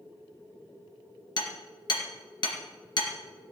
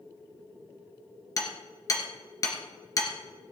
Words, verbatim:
(no speech)